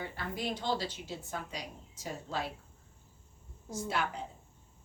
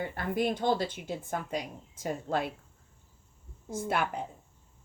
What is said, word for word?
I'm being told that you did something to, like, stop it.